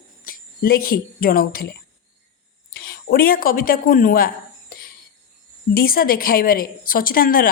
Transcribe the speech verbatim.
ଲେଖି ଜଣାଉଥିଲେ। ଓଡ଼ିଆ କବିତାକୁ ନୂଆ ଦିଶା ଦେଖାଇବାରେ ସଚ୍ଚିଦାନନ୍ଦ